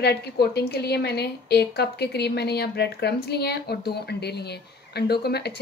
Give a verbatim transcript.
Bread की coating के लिए मैंने एक कप के करीब मैंने यहाँ ब्रेड क्रम्स लिए हैं और दो अंडे लिए हैं। अंडों को मैं अच्छे